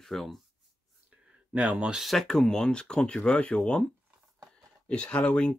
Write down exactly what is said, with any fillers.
film. Now my second one's controversial one is Halloween